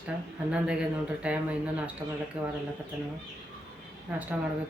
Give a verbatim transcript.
ಹನ್ನೊಂದಾಗ್ಯದ ನೋಡ್ರಿ ಟೈಮ್, ಇನ್ನೂ ನಾಷ್ಟ ಮಾಡೋಕ್ಕೆ ವಾರಲ್ಲಕತ್ತ ನಾವು ನಾಷ್ಟ ಮಾಡಬೇಕು.